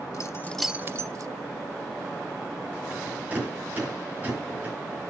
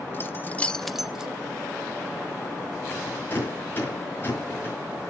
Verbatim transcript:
(no speech)